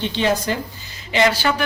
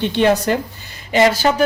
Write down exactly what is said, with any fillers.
কি কি আছে এর সাথে